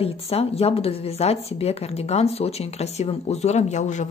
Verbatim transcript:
Я буду вязать себе кардиган с очень красивым узором. Я уже